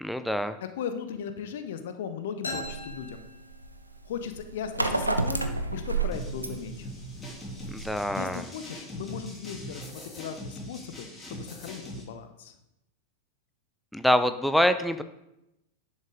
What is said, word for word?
Ну да. Такое внутреннее напряжение знакомо многим творческим людям. Хочется и остаться собой, и чтобы проект был замечен. Если Да. хочешь, мы можем вместе рассмотреть разные способы, чтобы сохранить этот баланс. Да, вот бывает не